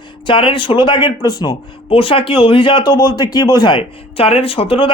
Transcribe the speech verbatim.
চারের ষোলো দাগের প্রশ্ন, পোশাকি অভিজাত বলতে কী বোঝায়? চারের সতেরো